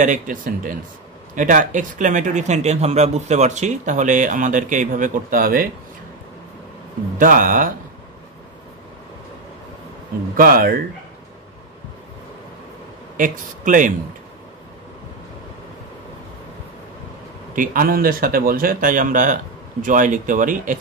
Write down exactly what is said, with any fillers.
Direct sentence. এটা exclamatory sentence আমরা বুঝতে পারছি, তাহলে আমাদেরকে এইভাবে করতে হবে, দ্য গার্ল এক্সক্লেমড। ঠিক আনন্দের সাথে বলছে, তাই আমরা জয় লিখতে পারি।